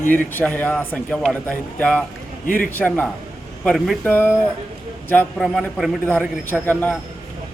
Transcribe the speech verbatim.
E रिक्षा ह्या संख्या वाढत आहेत. त्या ई रिक्षांना परमिट ज्याप्रमाणे परमिटधारक रिक्षाकांना